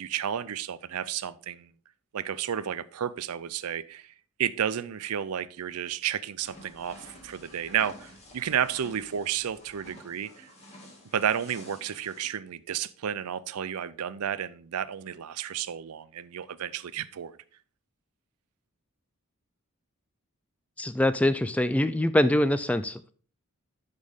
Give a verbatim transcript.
you challenge yourself and have something like a sort of like a purpose, I would say, it doesn't feel like you're just checking something off for the day. Now, you can absolutely force yourself to a degree, but that only works if you're extremely disciplined. And I'll tell you, I've done that, and that only lasts for so long, and you'll eventually get bored. So that's interesting. You you've been doing this since